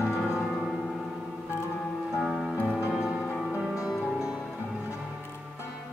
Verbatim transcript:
(no speech)